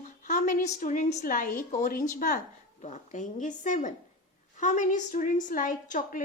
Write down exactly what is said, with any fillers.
How many students like orange बार, तो आप कहेंगे seven. How many students like chocolate